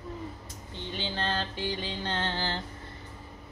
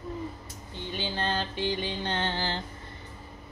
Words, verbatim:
Pilih na, pilih na.